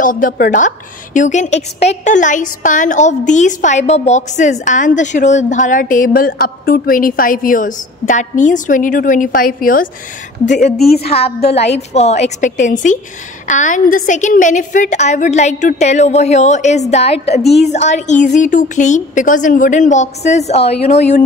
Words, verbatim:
of the product. You can expect a lifespan of these fiber boxes and the Shirodhara table up to twenty-five years. That means twenty to twenty-five years th these have the life uh, expectancy. And the second benefit I would like to tell over here is that these are easy to clean, because in wooden boxes uh, you know you